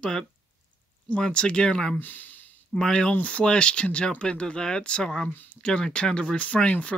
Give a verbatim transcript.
But once again, I'm my own flesh can jump into that, so I'm going to kind of refrain from